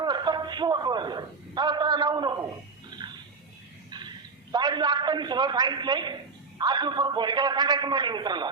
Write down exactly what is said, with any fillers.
सक्षम कळलं कळताना लावू नको. साहेब आता मी सगळं सांगितलंय. आज पण घोडक्याला सांगायचं माझ्या मित्राला.